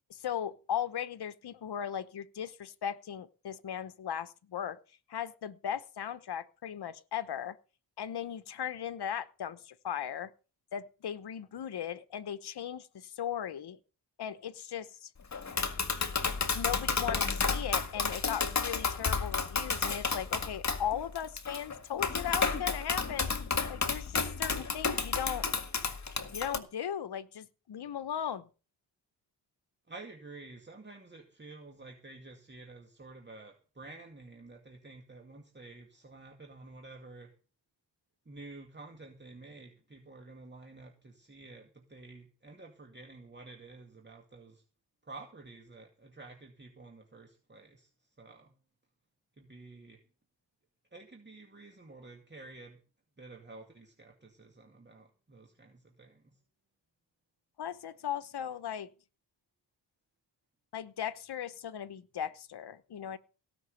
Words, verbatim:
so already there's people who are like, you're disrespecting this man's last work, has the best soundtrack pretty much ever, and then you turn it into that dumpster fire that they rebooted and they changed the story, and it's just nobody wanted to see it, and it got really terrible reviews, and it's like, okay, all of us fans told you that was gonna happen. Like, there's just certain things you don't you don't do. Like, just leave them alone. I agree. Sometimes it feels like they just see it as sort of a brand name that they think that once they slap it on whatever new content they make, people are going to line up to see it, but they end up forgetting what it is about those properties that attracted people in the first place. So it could be it could be reasonable to carry a bit of healthy skepticism about those kinds of things. Plus, it's also like like Dexter is still going to be Dexter, you know.